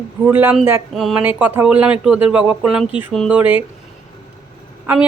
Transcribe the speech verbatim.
ঘুরলাম, দেখ মানে কথা বললাম একটু, ওদের বকবক করলাম কি সুন্দর। এ আমি